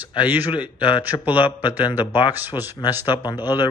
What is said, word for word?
I usually uh, triple up, but then the box was messed up on the other